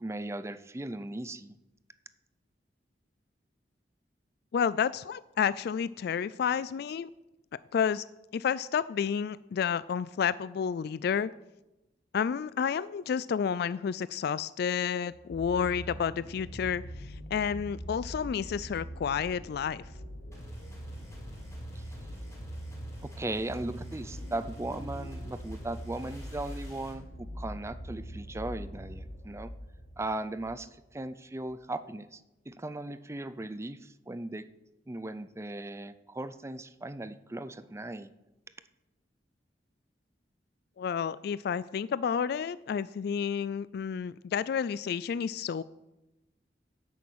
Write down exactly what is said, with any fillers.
make other feel uneasy. Well, that's what actually terrifies me. Because if I stop being the unflappable leader, I'm, I am just a woman who's exhausted, worried about the future, and also misses her quiet life. Okay, and look at this. That woman, but w- that woman is the only one who can actually feel joy, Nadia, you know? And the mask can feel happiness. It can only feel relief when the when the curtains finally close at night. Well, if I think about it, I think mm, that realization is so